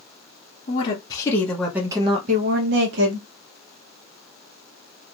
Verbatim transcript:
What a pity the weapon cannot be worn naked.